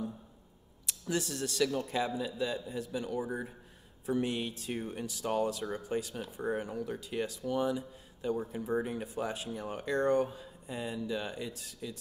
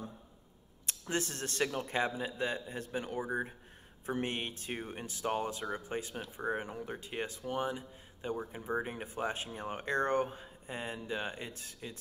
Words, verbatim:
this is a signal cabinet that has been ordered for me to install as a replacement for an older T S one that we're converting to flashing yellow arrow, and uh, it's it's